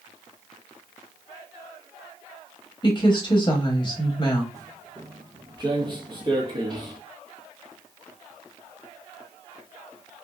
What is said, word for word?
He kissed his eyes and mouth. Jenks staircase.